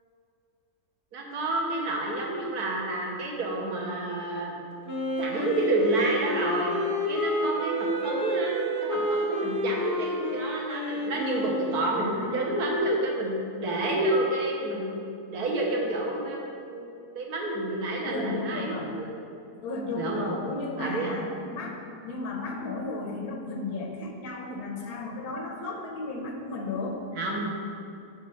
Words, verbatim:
Nó có cái loại giống như là là cái đồ mà sẵn cái đường lai đó rồi, cái nó có cái hộp phấn á, cái hộp phấn đó mình chấm cái nó nó nó như một cái cọ mình đánh phấn vô cái mình để vô cái mình để vô trong chỗ cái cái mắm mình hồi nãy là là nó ấy rồi. Tôi hình dung Được hông? rồi, nhưng mà Tại á mắt nhưng mà mắt mỗi người thì nó có hình dạng khác nhau thì làm sao mà cái đó nó khớp với cái mi mắt của mình được? Hông.